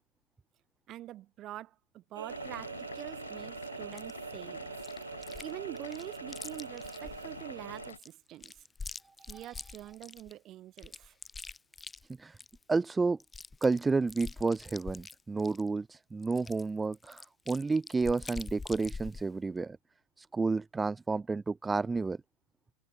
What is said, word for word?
And the broad bot practicals made students saints. Even bullies became respectful to lab assistants. P R turned us into angels. Also, cultural week was heaven. No rules, no homework, only chaos and decorations everywhere. School transformed into carnival.